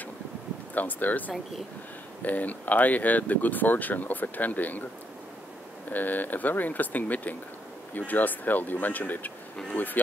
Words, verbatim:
downstairs. Thank you. And I had the good fortune of attending a, a very interesting meeting you just held, you mentioned it, mm-hmm. with